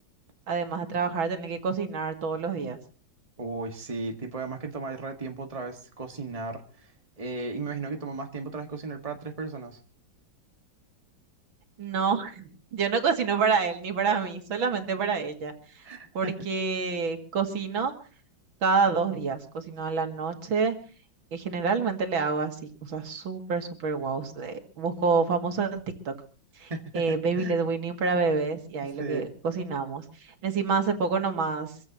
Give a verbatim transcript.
Además de trabajar, tener que cocinar todos los días. Uy, sí, tipo además que toma re tiempo otra vez cocinar. Eh, y me imagino que toma más tiempo otra vez cocinar para tres personas. No, yo no cocino para él ni para mí, solamente para ella, porque cocino cada dos días, cocino a la noche y generalmente le hago así, cosas súper, súper guaus de, busco famosos de TikTok, eh, baby led weaning para bebés y ahí lo Sí. que cocinamos. Encima hace poco nomás